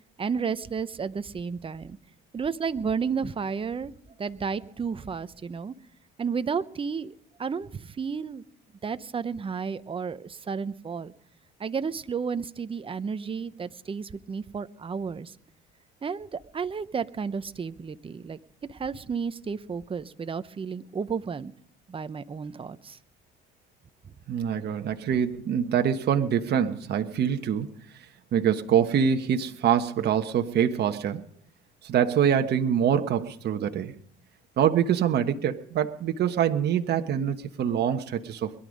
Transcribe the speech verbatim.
and restless at the same time. It was like burning the fire that died too fast, you know. And without tea, I don't feel that sudden high or sudden fall. I get a slow and steady energy that stays with me for hours. And I like that kind of stability. Like it helps me stay focused without feeling overwhelmed by my own thoughts. My God, actually, that is one difference I feel too, because coffee hits fast but also fade faster. So that's why I drink more cups through the day. Not because I'm addicted, but because I need that energy for long stretches of